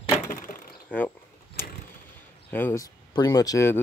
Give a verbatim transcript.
Yep. Yeah, that's pretty much it.